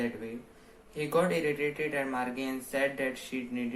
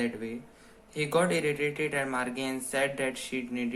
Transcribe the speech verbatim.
that way. He got irritated and Margain said that she needed